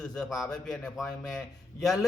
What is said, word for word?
เสื้อผ้าไปเปลี่ยนในพ่อแม่อย่า